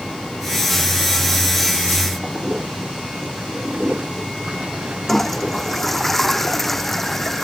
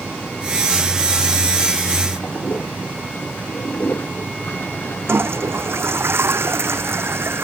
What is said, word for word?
(no speech)